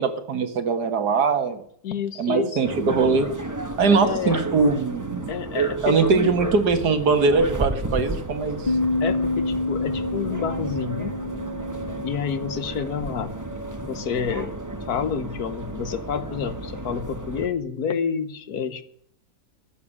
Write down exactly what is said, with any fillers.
dá pra conhecer a galera lá, isso, é mais científico o rolê. Aí, nossa, assim, tipo, é, é, eu não entendi muito bem, são bandeiras de vários países, como é isso? É, porque, tipo, é tipo um barzinho, e aí você chega lá, você fala o idioma que você fala, por exemplo, você fala português, inglês, é,